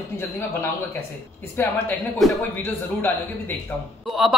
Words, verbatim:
इतनी जल्दी मैं बनाऊंगा कैसे, इस पे हमारे टेक ने कोई ना कोई वीडियो जरूर डालोगे, भी देखता हूँ। तो अब